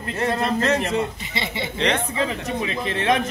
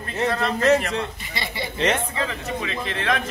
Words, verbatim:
Mitara mmenze. Yes, gonna timulekerera